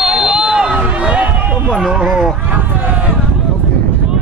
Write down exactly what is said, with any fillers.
¿Cómo no?